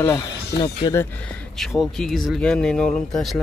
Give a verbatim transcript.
Mana shuna ikkada chihol kiygizilgan, nenolim tashlangan.